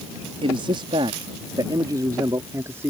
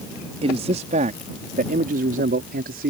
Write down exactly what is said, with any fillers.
It is this fact that images resemble antecedents.